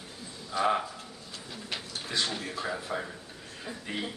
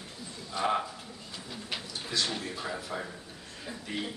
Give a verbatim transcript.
Ah, this will be a crowd favourite. The